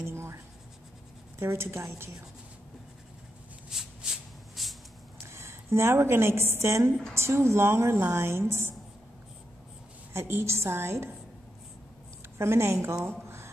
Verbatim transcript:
anymore. They were to guide you. Now we're going to extend two longer lines at each side from an angle